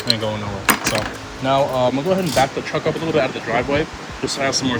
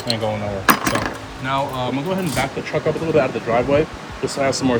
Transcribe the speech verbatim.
ain't going nowhere. So now uh, I'm gonna go ahead and back the truck up a little bit out of the driveway, just so I have some more